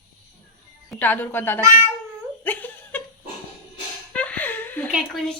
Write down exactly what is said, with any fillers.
একটু আদর কর দাদাকে। মুখে এক্ষুনি